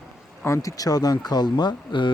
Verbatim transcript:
antik çağdan kalma e,